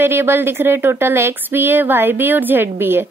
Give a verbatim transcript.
Variable दिख रहे, total x भी है, वाई भी और जेड भी है।